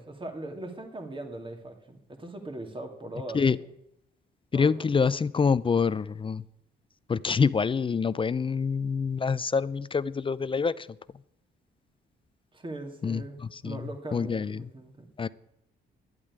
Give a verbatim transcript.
O sea, lo, lo están cambiando el live action. Está supervisado por Es Oda. que creo que lo hacen como por... Porque igual no pueden lanzar mil capítulos de live action, po. Sí, sí, Mm, no sé, lo, lo como cambian que constantemente.